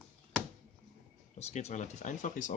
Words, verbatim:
Das geht relativ einfach, ist